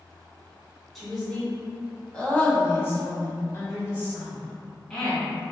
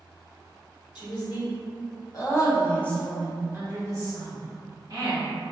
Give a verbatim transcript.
She was the ugliest woman under the sun, and